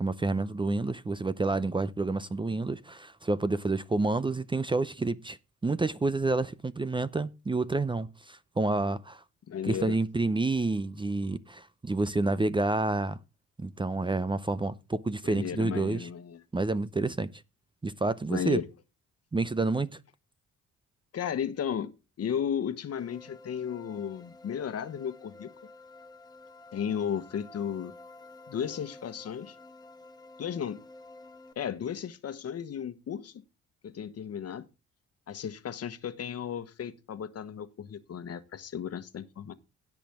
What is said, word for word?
é uma ferramenta do Windows, que você vai ter lá a linguagem de programação do Windows, você vai poder fazer os comandos e tem o Shell Script. Muitas coisas elas se complementam e outras não. Com a questão de Maneiro. imprimir, de, de você navegar. Então é uma forma um pouco diferente Maneiro, dos maneiro, dois, maneiro. mas é muito interessante. De fato, e você Maneiro. vem estudando muito? Cara, então, eu ultimamente eu tenho melhorado meu currículo. Tenho feito duas certificações. Duas não. É, duas certificações e um curso que eu tenho terminado. As certificações que eu tenho feito para botar no meu currículo, né, para segurança da informação.